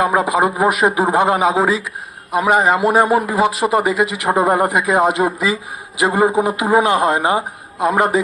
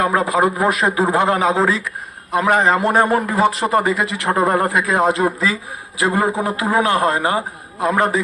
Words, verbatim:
আমরা ভারতবর্ষের দুর্ভাগা নাগরিক। আমরা এমন এমন বিভৎসতা দেখেছি ছোটবেলা থেকে আজ অবধি যেগুলোর কোনো তুলনা হয় না। আমরা